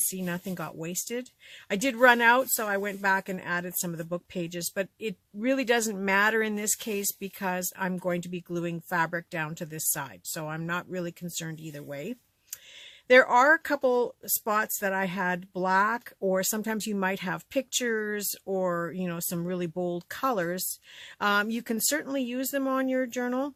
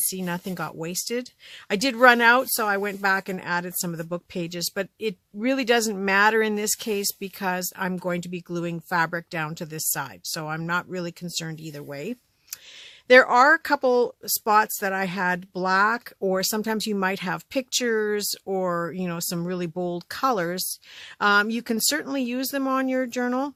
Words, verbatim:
See, nothing got wasted. I did run out, so I went back and added some of the book pages, but it really doesn't matter in this case because I'm going to be gluing fabric down to this side, so I'm not really concerned either way. There are a couple spots that I had black, or sometimes you might have pictures or, you know, some really bold colors. Um, you can certainly use them on your journal.